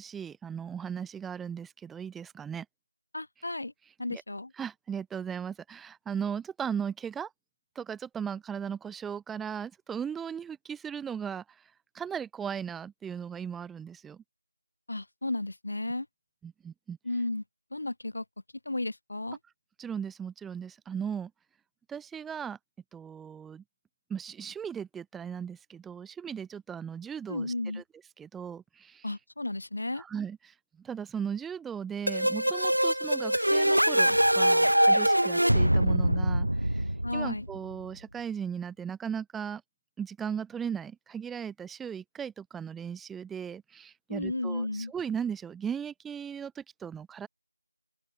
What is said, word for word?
しい、あの、お話があるんですけど、いいですかね？あ、はい。なんでいえ、しょう？あ、ありがとうございます。あの、ちょっと、あの、怪我とかちょっと、ま、体の故障から、ちょっと運動に復帰するのがかなり怖いなっていうのが今あるんですよ。あ、そうなんですね。うんうんうん。うん。どんな怪我か聞いてもいいですあ、か？もちろんですもちろんです。あの、私が、えっと、ま、し趣味でって言ったらあれなんですけど、趣味でちょっと、あの、柔道をしてうんうん。るんですけどあ、そうなんですね。はい。ただその柔道で、もともとその学生の頃は激しくやっていたものが、今はい。こう社会人になってなかなか時間が取れない、限られた週いっかいとかの練習でやるうんうんうと、すん。ごいなんでしょう、現役の時とのから